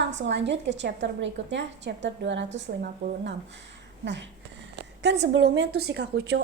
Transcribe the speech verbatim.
Langsung lanjut ke chapter berikutnya, chapter dua ratus lima puluh enam. Nah, kan sebelumnya tuh si Kakucho